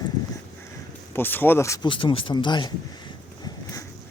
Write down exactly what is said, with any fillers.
по сходах спустимось там далі.